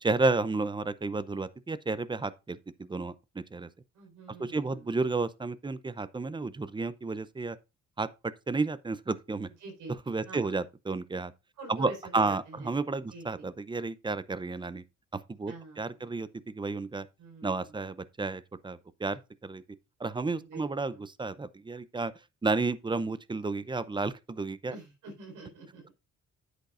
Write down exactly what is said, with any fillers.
चेहरा हम लोग हमारा कई बार धुलवाती थी या चेहरे पे हाथ फेरती थी दोनों अपने चेहरे से। हुँ, अब हुँ, सोचिए हुँ। बहुत बुजुर्ग अवस्था में थी, उनके हाथों में ना वो झुर्रियों की वजह से या हाथ फट से नहीं जाते हैं सर्दियों में, जी, जी। तो वैसे हाँ, हो जाते थे उनके हाथ। अब वो कुरकुरे से हो हाँ, जाते और हैं। हमें बड़ा जी, गुस्सा आता जी। था कि अरे! ये क्या कर रही है नानी? अब वो तो हाँ। प्यार कर रही होती थी कि भाई उनका नवासा है, हुँ, बच्चा है छोटा, वो प्यार से कर रही थी और हमें उस समय बड़ा बिल्कुल। गुस्सा आता था कि यार क्या नानी पूरा मुँह छील दोगी क्या? आप लाल कर दोगी क्या?